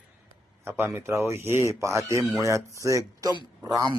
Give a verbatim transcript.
आपा मित्रांनो, हे पहा ते मुळ्याचं एकदम राम